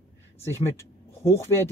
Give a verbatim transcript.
sich mit hochwertigen